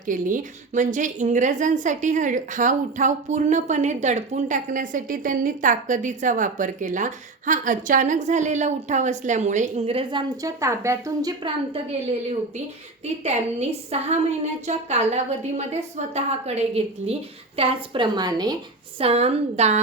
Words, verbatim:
केली. म्हणजे इंग्रजांसाठी हा उठाव पूर्णपणे दडपून टाकण्यासाठी त्यांनी ताकदीचा वापर केला. हा अचानक झालेला उठाव असल्यामुळे इंग्रजांच्या ताब्यातून जी प्रांत गेलेली होती ती त्यांनी सहा महिन्याच्या कालावधीमध्ये स्वतःकडे घेतली. त्याचप्रमाणे साम दाम